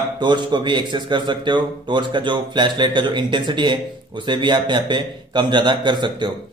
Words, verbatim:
आप टॉर्च को भी एक्सेस कर सकते हो। टॉर्च का जो फ्लैशलाइट का जो इंटेंसिटी है उसे भी आप यहाँ पे कम ज्यादा कर सकते हो।